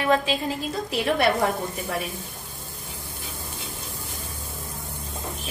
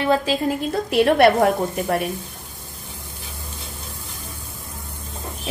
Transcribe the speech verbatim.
পরিবর্তে এখানে কিন্তু তেলও ব্যবহার করতে পারেন।